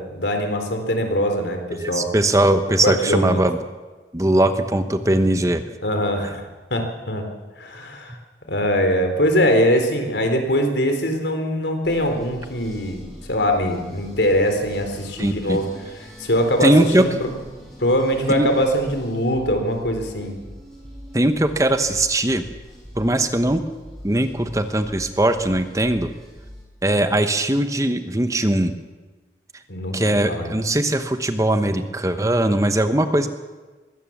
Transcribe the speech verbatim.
da animação tenebrosa, né? Isso, o Pessoal pessoal, o pessoal que compartilhou muito. chamava block.png. Aham. Ah, é. Pois é, é assim, aí depois desses não, não tem algum que, sei lá, me, me interessa em assistir de Sim, sim. novo. Se eu acabar Tem um que eu, assistindo, pro- provavelmente vai tem, acabar sendo de luta, alguma coisa assim. tem um que eu quero assistir, por mais que eu não nem curta tanto esporte, não entendo, é a Shield vinte e um, Nunca que ouvi é, eu não falar. sei se é futebol americano, mas é alguma coisa